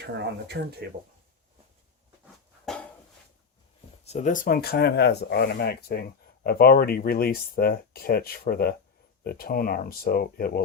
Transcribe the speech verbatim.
turn on the turntable. So this one kind of has an automatic thing. I've already released the catch for the, the tone arm, so it will